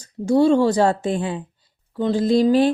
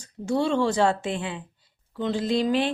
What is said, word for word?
दूर हो जाते हैं। कुंडली में